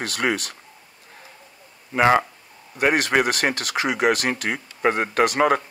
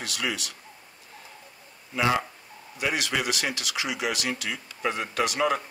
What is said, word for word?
is loose. Now that is where the center screw goes into, but it does not